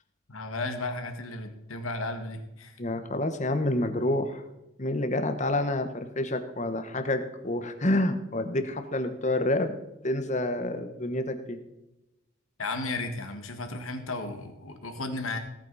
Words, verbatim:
ما بلاش بقى الحاجات اللي بتوجع القلب دي. يا خلاص يا عم المجروح، مين اللي جرى؟ تعالى انا افرفشك واضحكك و- واديك حفلة لبتوع الراب تنسى دنيتك فيها. يا عم يا ريت يا عم، شوف هتروح امتى و... و- وخدني معاك.